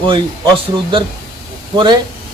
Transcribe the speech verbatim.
ওই অস্ত্র উদ্ধার করে